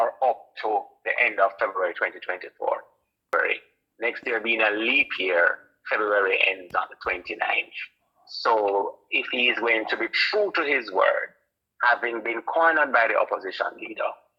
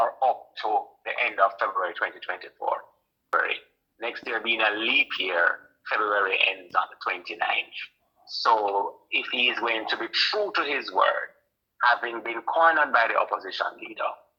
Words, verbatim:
are up to the end of February twenty twenty-four. Next year being a leap year, February ends on the twenty-ninth. So if he is going to be true to his word, having been cornered by the opposition leader,